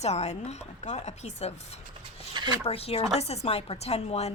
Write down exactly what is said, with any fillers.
done. I've got a piece of paper here. This is my pretend one.